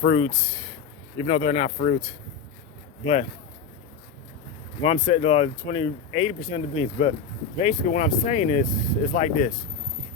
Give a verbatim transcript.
fruits, even though they're not fruit. But what I'm saying, uh, twenty, eighty percent of the beans. But basically what I'm saying is, it's like this.